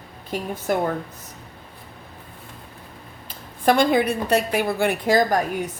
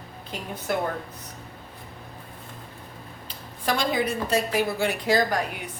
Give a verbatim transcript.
King of Swords. Someone here didn't think they were going to care about you.